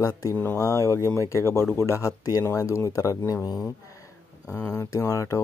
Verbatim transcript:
ලත් ඉන්නවා. ඒ වගේම එක එක බඩු ගොඩක් තියෙනවා. දුම් විතරක් නෙමෙයි. ඉතින් ඔයාලට